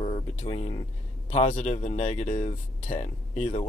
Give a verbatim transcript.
between positive and negative ten, either way.